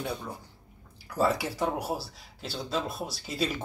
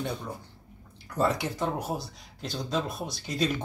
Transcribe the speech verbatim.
ناكلوه. وبعد كده يفطر بالخبز، كيتغدى بالخبز، كيدير